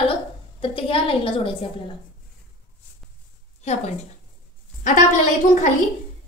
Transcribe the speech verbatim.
आलं तर ते ह्या लाईनला जोडायचे आपल्याला, ह्या पॉइंटला. आता आपल्याला इथून खाली